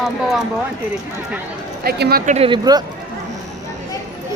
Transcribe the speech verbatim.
ಅಂಬೋ ಅಂಬೋ ಅಂತೀರಿ ಆಕೆ ಮಕ್ಕಳ್ರಿ ಇಬ್ರು